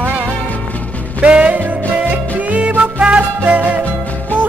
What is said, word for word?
pero te equivocaste.